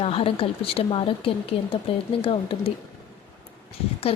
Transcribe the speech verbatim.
ఆహారం కల్పించడం ఆరోగ్యానికి ఎంతో ప్రయత్నంగా ఉంటుంది.